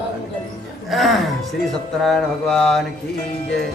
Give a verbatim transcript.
श्री सत्यनारायण भगवान की जय।